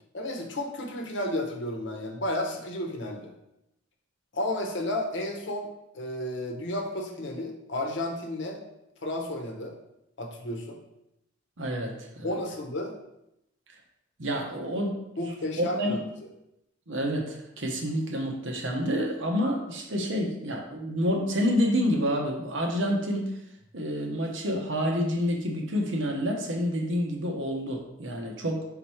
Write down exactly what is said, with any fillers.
Ya neyse, çok kötü bir final diye hatırlıyorum ben yani. Bayağı sıkıcı bir finaldi. Ama mesela en son e, Dünya Kupası finali Arjantin'le Fransa oynadı. Hatırlıyorsun. Evet. O evet. nasıldı? Ya o, o ben- Muhteşemdi. evet kesinlikle muhteşemdi ama işte şey ya no- senin dediğin gibi abi Arjantin e, maçı haricindeki bütün finaller senin dediğin gibi oldu. Yani çok